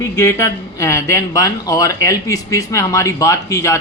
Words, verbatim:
greater than one और L P space में हमारी बात की जाती